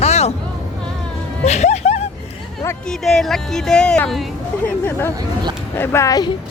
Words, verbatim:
อ้าวลัคกี้เดย์ลัคกี้เดย์บายบาย